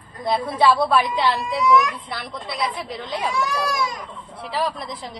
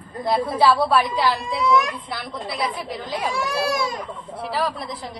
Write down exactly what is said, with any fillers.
এখন যাবো বাড়িতে আনতে, বৌদি স্নান করতে গেছে, বেরোলেই আমরা যাবো, সেটাও আপনাদের সঙ্গে